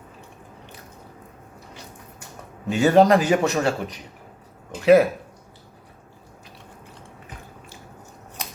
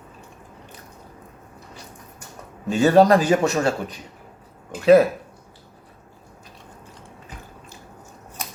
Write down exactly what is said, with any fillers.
নিজের রান্না নিজে প্রশংসা করছি, ওকে।